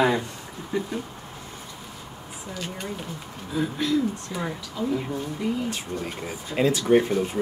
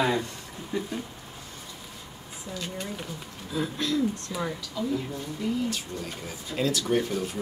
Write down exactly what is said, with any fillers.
So here we go. Smart. Oh, yeah. Mm-hmm. That's really good. And it's great for those